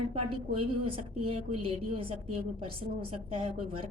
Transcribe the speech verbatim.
third party कोई भी हो सकती है, कोई लेडी हो सकती है, कोई पर्सन हो सकता है, कोई वर्क